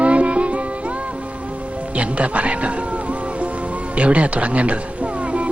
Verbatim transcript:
എന്താ പറയേണ്ടത്? എവിടെയാ തുടങ്ങേണ്ടത്?